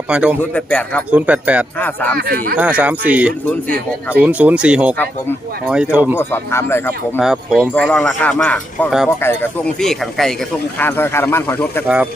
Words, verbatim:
มาชมศูนย์แปดแปดครับศูนย์แปดแปดห้าสามสี่ห้าสามสี่ศูนย์สี่หกครับศูนย์ศูนย์สี่หกครับผมหอยทมก็สอบถามเลยครับผมครับผมก็รองราคามากเพราะเพราะไก่กระตุ้งฟี่ขันไก่กระตุ้งคานซอยคาร์มันหอยทบจะครับ